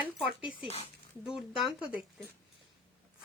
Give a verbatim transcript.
Forty six, দুর্দান্ত দেখতে।